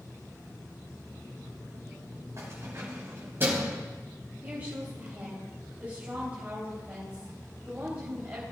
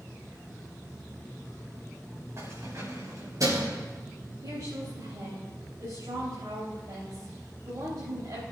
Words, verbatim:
Here shows the head, the strong tower defense, the one to whom every